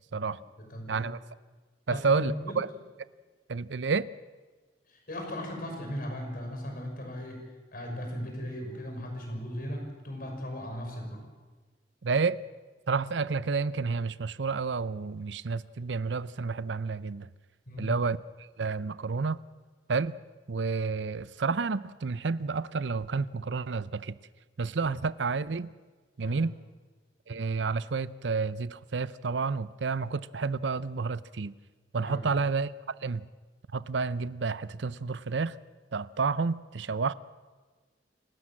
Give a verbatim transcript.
الصراحه. يعني بس بس اقول لك هو ال- الايه. ايه اكتر اكله بتعرف تعملها بقى انت، مثلا لو انت بقى ايه قاعد بقى في البيت رايق وكده محدش موجود غيرك، تقوم بقى تروق على نفسك بقى؟ رايق. صراحه في اكله كده يمكن هي مش مشهوره قوي او مش ناس كتير بيعملوها، بس انا بحب اعملها جدا. اللي امم. هو المكرونه. حلو. والصراحه انا كنت بنحب اكتر لو كانت مكرونه سباكيتي. نسلقها سلقه عادي. جميل. إيه، على شوية آه، زيت خفاف طبعا وبتاع، ما كنتش بحب بقى أضيف بهارات كتير. ونحط ايوه. عليها بقى إيه يا معلم. نحط بقى نجيب بقى حتتين صدور فراخ. تقطعهم تشوحهم.